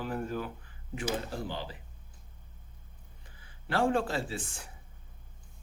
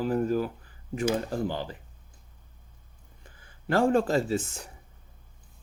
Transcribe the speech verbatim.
منذ جون الماضي. Now look at this.